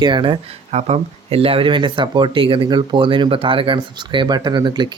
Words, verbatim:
ാണ് അപ്പം എല്ലാവരും എന്നെ സപ്പോർട്ട് ചെയ്യുക. നിങ്ങൾ പോകുന്നതിന് മുമ്പ് താഴെ കാണുന്ന സബ്സ്ക്രൈബ് ബട്ടൺ ഒന്ന് ക്ലിക്ക്